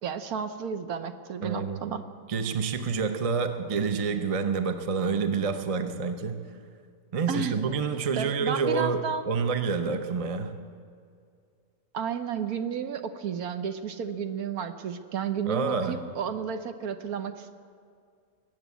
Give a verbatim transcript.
Yani şanslıyız demektir bir Aynen. noktada. Geçmişi kucakla, geleceğe güvenle bak falan öyle bir laf vardı sanki. Neyse işte bugün çocuğu Ben, görünce ben o birazdan onlar geldi aklıma ya. aynen günlüğümü okuyacağım. Geçmişte bir günlüğüm var çocukken. Günlüğümü okuyup Aa, o anıları tekrar hatırlamak